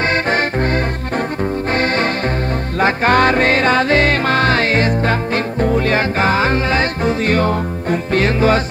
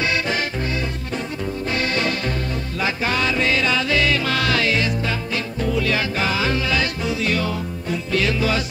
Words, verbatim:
La carrera de maestra en Culiacán la estudió, cumpliendo así